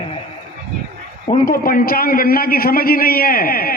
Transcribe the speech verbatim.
उनको पंचांग गणना की समझ ही नहीं है।